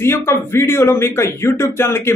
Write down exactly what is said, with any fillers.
ఈ యొక్క వీడియోలో మీకు యూట్యూబ్ ఛానల్ కి